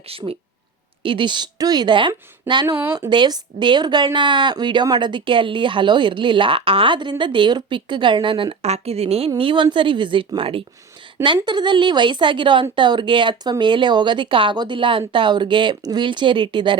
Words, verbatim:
ಲಕ್ಷ್ಮಿ ಇದಿಷ್ಟು ಇದೆ. ನಾನು ದೇವ್ಸ್ ದೇವ್ರುಗಳನ್ನ ವಿಡಿಯೋ ಮಾಡೋದಕ್ಕೆ ಅಲ್ಲಿ ಹಲೋ ಇರಲಿಲ್ಲ, ಆದ್ದರಿಂದ ದೇವ್ರ ಪಿಕ್ಗಳನ್ನ ನಾನು ಹಾಕಿದ್ದೀನಿ. ನೀವೊಂದ್ಸರಿ ವಿಸಿಟ್ ಮಾಡಿ. ನಂತರದಲ್ಲಿ ವಯಸ್ಸಾಗಿರೋ ಅಂಥವ್ರಿಗೆ ಅಥವಾ ಮೇಲೆ ಹೋಗೋದಕ್ಕೆ ಆಗೋದಿಲ್ಲ ಅಂತ ಅವ್ರಿಗೆ ವೀಲ್ ಚೇರ್ ಇಟ್ಟಿದ್ದಾರೆ.